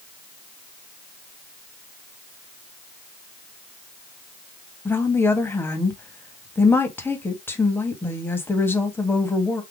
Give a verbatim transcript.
But on the other hand, they might take it too lightly as the result of overwork